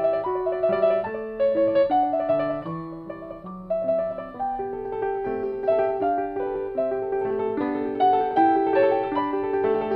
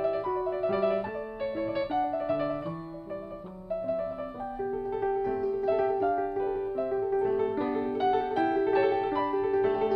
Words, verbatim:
(no speech)